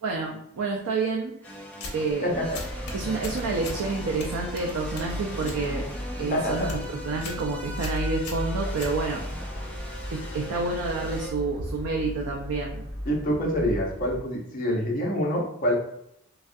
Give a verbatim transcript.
Bueno, bueno, está bien. Eh, es, una, es una elección interesante de personajes porque eh, son los personajes como que están ahí de fondo, pero bueno, es, está bueno darle su, su mérito también. ¿Y tú cuál serías? ¿Cuál, si elegirías uno, cuál